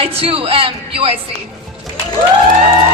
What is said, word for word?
to um, U I C.